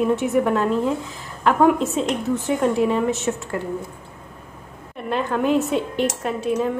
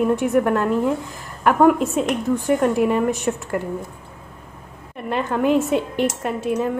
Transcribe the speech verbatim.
तीनों चीज़ें बनानी है। अब हम इसे एक दूसरे कंटेनर में शिफ्ट करेंगे। करना है हमें इसे एक कंटेनर में